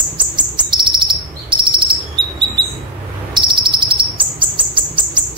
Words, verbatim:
(no speech)